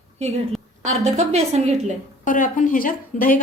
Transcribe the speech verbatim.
हे घेतलं, अर्धा कप बेसन घेतलंय. तर आपण ह्याच्यात दही